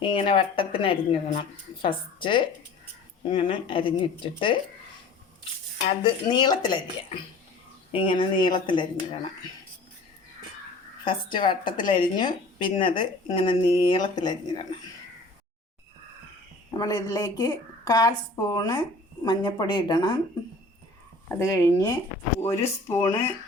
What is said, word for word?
ഇങ്ങനെ വട്ടത്തിന് അരിഞ്ഞിടണം. ഫസ്റ്റ് ഇങ്ങനെ അരിഞ്ഞിട്ടിട്ട് അത് നീളത്തിലരിയാം. ഇങ്ങനെ നീളത്തിലരിഞ്ഞിടണം. ഫസ്റ്റ് വട്ടത്തിലരിഞ്ഞു, പിന്നെ അത് ഇങ്ങനെ നീളത്തിലരിഞ്ഞിടണം. നമ്മളിതിലേക്ക് കാൽ സ്പൂണ് മഞ്ഞൾപ്പൊടി ഇടണം. അത് കഴിഞ്ഞ് ഒരു സ്പൂണ്